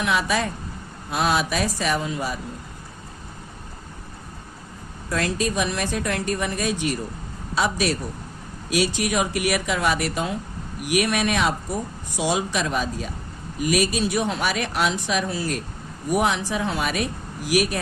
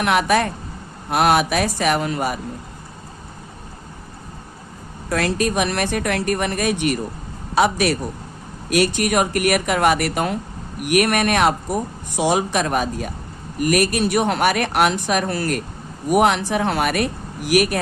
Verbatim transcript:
आता है, हाँ आता है सेवन बार में। ट्वेंटी वन में से ट्वेंटी वन गए जीरो। अब देखो एक चीज़ और क्लियर करवा देता हूँ, ये मैंने आपको सॉल्व करवा दिया, लेकिन जो हमारे आंसर होंगे वो आंसर हमारे ये